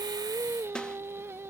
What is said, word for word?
yeah.